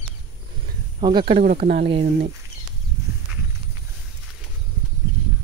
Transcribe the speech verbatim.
ఒక అక్కడ కూడా ఒక నాలుగైదు ఉన్నాయి.